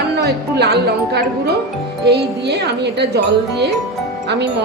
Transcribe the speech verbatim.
একটু লাল লঙ্কার গুঁড়ো এই দিয়ে আমি এটা জল দিয়ে আমি